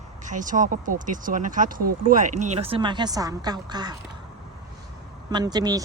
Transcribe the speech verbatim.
ใครชอบก็ปลูกติดสวนนะคะถูกด้วยนี่เราซื้อมาแค่สามเก้าเก้ามันจะมี